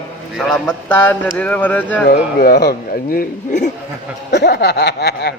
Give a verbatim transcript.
Salametan jadi merenya. Belum, anjing.